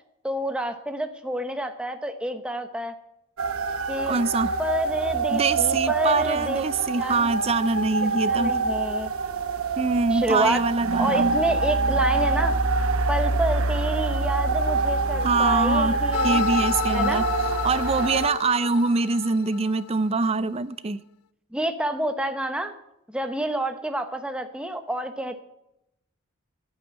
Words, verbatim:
तो रास्ते में जब छोड़ने जाता है तो एक गाना होता है कि कौन सा? परदेसी देसी परदेसी, हाँ परदेसी जाना नहीं, ये तो जाना नहीं। हम्म तो ये शुरुआत। वाला और गाना। इसमें एक लाइन है ना, पल पल तेरी याद मुझे हाँ ये सताएगी, भी है इसके है ना। अंदर। और वो भी है ना, आयो हूँ मेरी जिंदगी में तुम बहार बन के। ये तब होता है गाना जब ये लौट के वापस आ जाती है और कहती